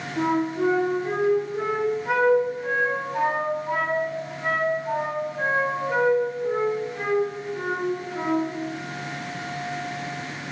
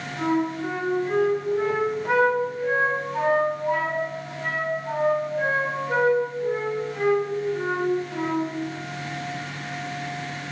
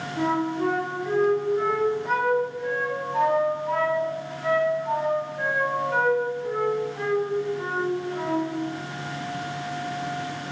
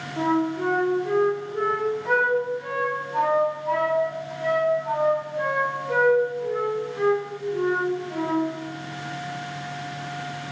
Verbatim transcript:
(no speech)